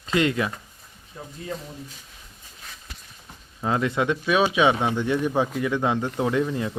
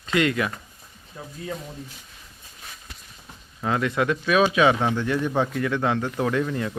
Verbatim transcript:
ਠੀਕ ਆ ਚੌਗੀ ਆ ਮੂੰਹ ਦੀ। ਹਾਂ ਦੇਖ ਸਕਦੇ ਪਿਓਰ ਚਾਰ ਦੰਦ ਜੇ, ਬਾਕੀ ਜਿਹੜੇ ਦੰਦ ਤੋੜੇ ਵੀ ਨਹੀਂ ਆ।